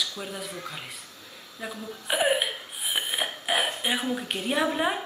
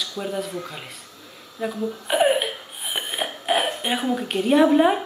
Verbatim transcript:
cuerdas vocales. Era como, era como que quería hablar